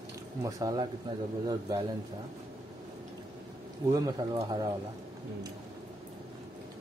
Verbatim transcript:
मसाला कितना जबरदस्त बैलेंस है, वो मसाला हरा वाला।